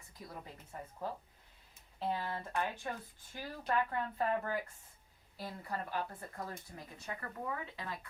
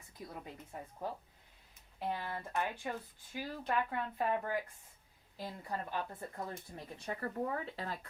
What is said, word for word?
It's a cute little baby size quilt. And I chose two background fabrics in kind of opposite colors to make a checkerboard, and I